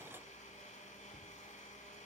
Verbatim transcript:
(no speech)